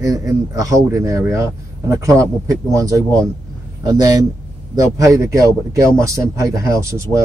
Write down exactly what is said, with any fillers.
in, in a holding area, and a client will pick the ones they want, and then they'll pay the girl, but the girl must then pay the house as well.